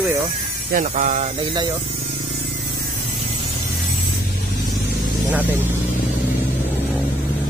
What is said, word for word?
Oh. Yan, nakalaylay oh. Tingnan natin.